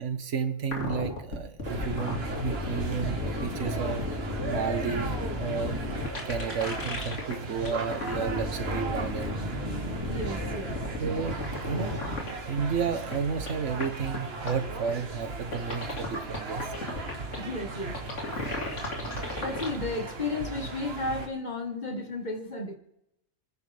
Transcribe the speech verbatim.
And same thing like uh, if you want people in beaches of Maldives or Canada, you can come to Goa, you have luxury islands. So you know, India almost have everything hot fire half of the moon for different days. Yes, yes. Actually, the experience which we have in all the different places are different.